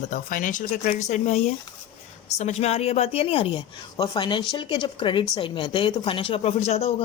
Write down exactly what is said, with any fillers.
बताओ फाइनेंशियल के credit side में आई है, समझ में आ रही है बात या नहीं आ रही है। और फाइनेंशियल के जब क्रेडिट साइड में आते हैं तो फाइनेंशियल का प्रॉफिट ज़्यादा होगा।